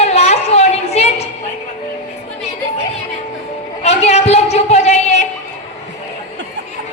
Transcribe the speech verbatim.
Last warning seat. Okay, आप लोग चुप हो जाइए।